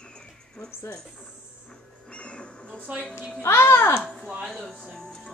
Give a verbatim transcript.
What's this? Looks like you can ah! fly those things.